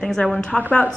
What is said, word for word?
things I want to talk about.